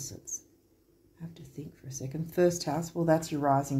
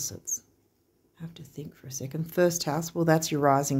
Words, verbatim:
I have to think for a second. First house, well, that's your rising